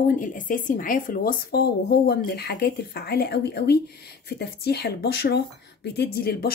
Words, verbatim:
الاساسي معايا في الوصفه، وهو من الحاجات الفعاله قوي قوي في تفتيح البشره، بتدي للبشره